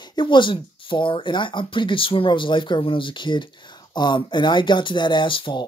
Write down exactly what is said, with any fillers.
it wasn't far. And I, I'm a pretty good swimmer. I was a lifeguard when I was a kid. Um, and I got to that asphalt